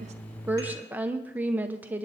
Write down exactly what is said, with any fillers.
burst of unpremeditated